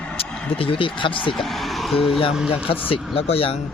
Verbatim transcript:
วิทยุที่คลาสสิกอ่ะคือยังยังคลาสสิกแล้วก็ยัง